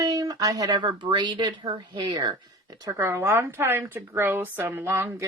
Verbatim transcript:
time I had ever braided her hair. It took her a long time to grow some long